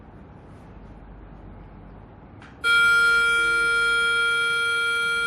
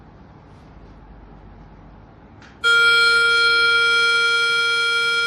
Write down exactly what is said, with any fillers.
(no speech)